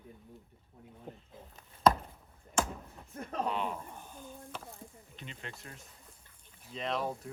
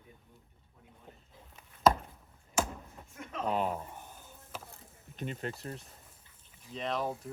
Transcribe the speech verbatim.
didn't move to twenty-one until. Oh. Can you fix yours? Yeah, I'll do